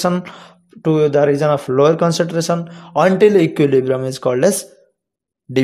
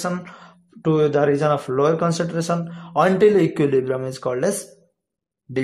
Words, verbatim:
to the region of lower concentration until equilibrium is called as